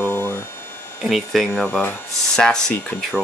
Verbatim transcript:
or anything of a sassy control.